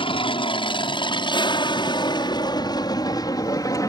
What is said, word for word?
(no speech)